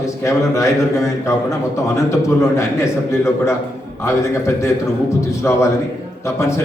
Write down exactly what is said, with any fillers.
కేవలం రాయదుర్గమే కాకుండా మొత్తం అనంతపూర్లో ఉండే అన్ని అసెంబ్లీలో కూడా ఆ విధంగా పెద్ద ఎత్తున ఊపు తీసుకురావాలని తప్పనిసరి